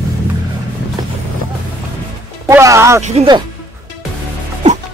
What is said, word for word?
와, 죽인다.